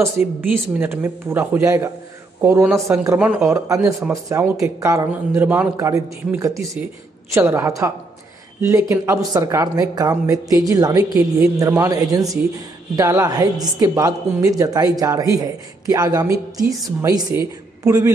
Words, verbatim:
से बीस मिनट में पूरा हो जाएगा। कोरोना संक्रमण और अन्य समस्याओं के कारण निर्माण कार्य धीमी गति से चल रहा था, लेकिन अब सरकार ने काम में तेजी लाने के लिए निर्माण एजेंसी डाला है, जिसके बाद उम्मीद जताई जा रही है कि आगामी तीस मई से पूर्वी